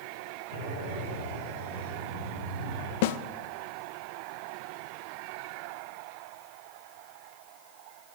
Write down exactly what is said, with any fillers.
(no speech)